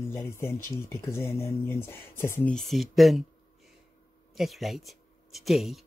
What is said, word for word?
lettuce and cheese, pickles and onions, sesame seed bun. That's right. Today